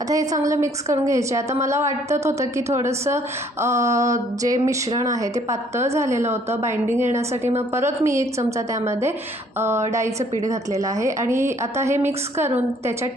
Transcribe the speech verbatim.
आता हे चांगलं मिक्स करून घ्यायचे. आता मला वाटत होतं की थोडंसं जे मिश्रण आहे ते पातळ झालेलं होतं बाइंडिंग येण्यासाठी. मग परत मी एक चमचा त्यामध्ये डाळीचं पीठ घातलेलं आहे आणि आता हे मिक्स करून त्याच्यात